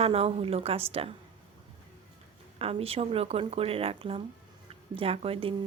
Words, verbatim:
আনাও হলো কাজটা। আমি সংরক্ষণ করে রাখলাম যা কয়দিন